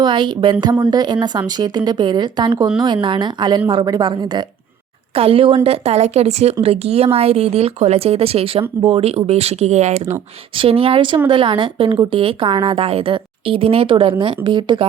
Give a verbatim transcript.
ായി ബന്ധമുണ്ട് എന്ന സംശയത്തിൻ്റെ പേരിൽ താൻ കൊന്നു എന്നാണ് അലൻ മറുപടി പറഞ്ഞത്. കല്ലുകൊണ്ട് തലക്കടിച്ച് മൃഗീയമായ രീതിയിൽ കൊല ചെയ്ത ശേഷം ബോഡി ഉപേക്ഷിക്കുകയായിരുന്നു. ശനിയാഴ്ച മുതലാണ് പെൺകുട്ടിയെ കാണാതായത്. ഇതിനെ തുടർന്ന് വീട്ടുകാർ